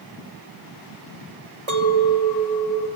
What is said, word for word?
(no speech)